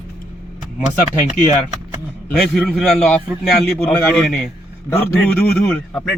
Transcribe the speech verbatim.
मस्त थँक्यू यार. लय फिरून फिरून आणलो. ऑफ रूट ने आणली पूर्ण गाडी. धूळ धूळ धूळ.